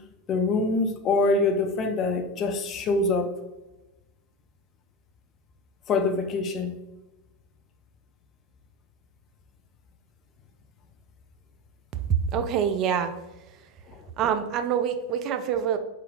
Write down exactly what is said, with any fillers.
the rooms, or you're the friend that like just shows up for the vacation? Okay, yeah. Um, I don't know. We we kind of feel